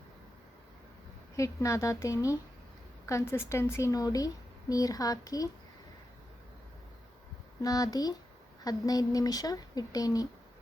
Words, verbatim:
ಹಿಟ್ಟು ನಾದತೀನಿ. ಕನ್ಸಿಸ್ಟೆನ್ಸಿ ನೋಡಿ ನೀರು ಹಾಕಿ ನಾದಿ ಹದಿನೈದು ನಿಮಿಷ ಇಟ್ಟೇನಿ.